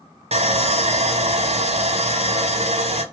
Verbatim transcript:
(no speech)